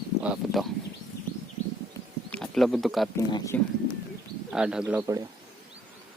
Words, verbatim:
આ બધો આટલો બધો કાપી નાખ્યો. આ ઢગલો પડ્યો.